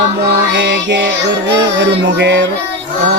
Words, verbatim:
Mo ege ur ur muger